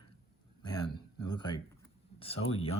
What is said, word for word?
Man, they look like so young.